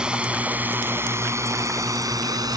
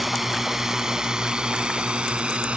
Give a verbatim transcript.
(no speech)